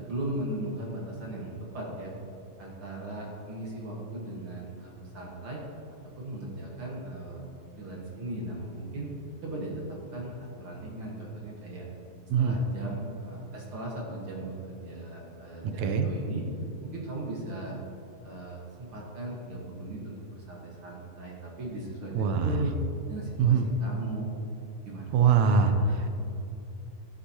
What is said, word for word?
belum menemukan batasan yang tepat ya, antara mengisi waktu dengan, eee, santai ataupun mengerjakan, eee, freelance ini. Nah, mungkin coba deh tetapkan aturan ringan, contohnya kayak setengah Mhm. jam, eee, eh, setelah satu jam bekerja, eee, jarak Oke. jauh ini, mungkin kamu bisa, eee, sempatkan tiga puluh menit untuk bersantai-santai, tapi disesuaikan juga Wah, nih dengan situasi mhm. kamu, gimana? Wah.